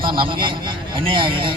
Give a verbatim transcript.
ನಮಗೆ ಅನ್ಯಾಯ ಆಗಿದೆ.